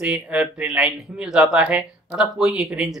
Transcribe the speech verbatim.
से train line नहीं मिल जाता है, मतलब कोई एक रेंज